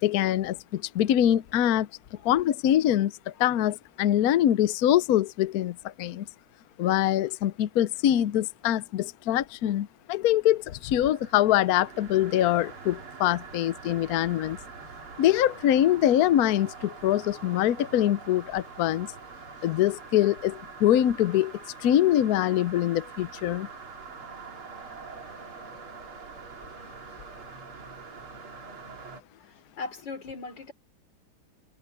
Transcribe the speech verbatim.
They can uh, switch between apps, conversations, tasks, and learning resources within seconds. While some people see this as distraction, I think it shows how adaptable they are to fast paced environments. They have trained their minds to process multiple input at once. This skill is going to be extremely valuable in the future. Absolutely, multitasking